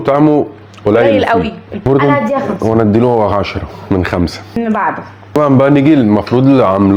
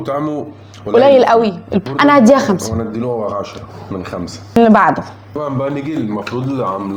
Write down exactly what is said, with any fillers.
طعمه قليل قوي. انا هديها خمسة وانا اديله عشرة من خمسة. اللي بعده طبعا بقى نيجي المفروض اللي عامله